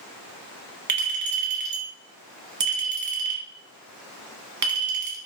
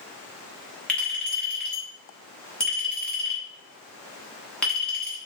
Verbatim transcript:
(no speech)